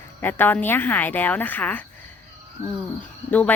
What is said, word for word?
แต่ตอนนี้หายแล้วนะคะอืมดูใบ